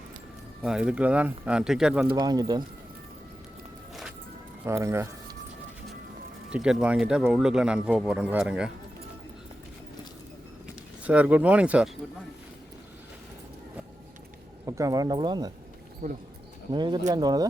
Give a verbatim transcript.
இதுக்குள்ள தான் நான் டிக்கெட் வந்து வாங்கிட்டேன் பாருங்கள். டிக்கெட் வாங்கிட்டேன். இப்போ உள்ளுக்குள்ளே நான் போக போகிறேன் பாருங்கள். Sir good morning sir. Okay வேண்டாம் வந்து மீதிட்டு ஏன் தோணுது